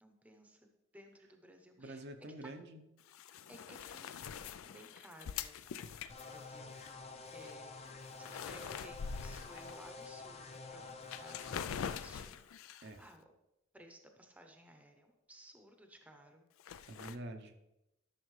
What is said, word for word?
Não pensa dentro do Brasil. O Brasil é É tão que tá grande. é que é bem caro, né, eh, pra eu morrer isso é um absurdo, é um absurdo. É, Ah, o preço da passagem aérea é um absurdo de caro. é verdade.